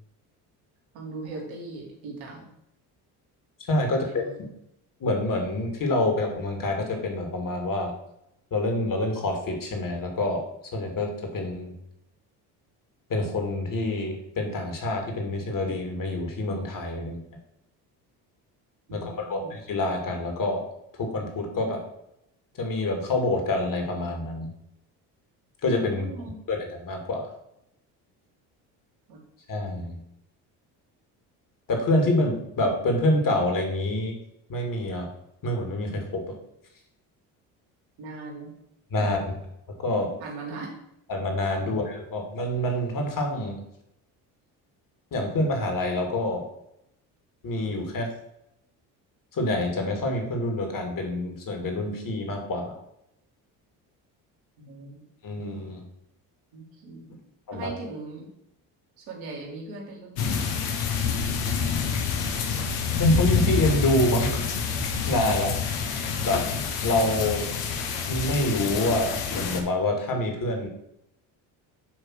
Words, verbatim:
ฟังดูเฮลตี้ดีจังใช่ก็จะเป็นเหมือนเหมือนที่เราไปออกกำลังกายก็จะเป็นแบบประมาณว่าเราเล่นเราเล่นคอร์ดฟิตใช่ไหมแล้วก็ส่วนใหญ่ก็จะเป็นเป็นคนที่เป็นต่างชาติที่เป็นมิชลินีมาอยู่ที่เมืองไทยอะไรอย่างเงี้ยแล้วก็มารวมเล่นกีฬากันแล้วก็ทุกวันพุธก็แบบจะมีแบบเข้าโบสถ์กันอะไรประมาณนั้นก็จะเป็นอืมเพื่อนกันมากกว่าใช่แต่เพื่อนที่มันแบบเป็นเพื่อนเก่าอะไรอย่างนี้ไม่มีอ่ะไม่เหมือนไม่มีใครคบแบบนานนานแล้วก็ ผ่านมานานผ่านมานานด้วยแล้วก็มันมันค่อนข้างอย่างเพื่อนมหาลัยเราก็มีอยู่แค่ส่วนใหญ่จะไม่ค่อยมีเพื่อนรุ่นเดียวกันเป็นส่วนใหญ่เป็นรุ่นพี่มากกว่าอืมอืมพี่ประมาณทำไมถึงส่วนใหญ่มีเพื่อนเป็นรุ่นพี่เป็นคนที่เอ็นดูมั้งนานละแบบเราไม่รู้อ่ะเหมือนประมาณว่าถ้ามีเพื่อน